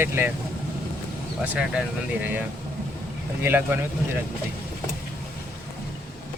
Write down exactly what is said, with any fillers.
એટલે વાસણા મંદિર અહીંયા હજી લાગવાનું હતું ગુજરાત સુધી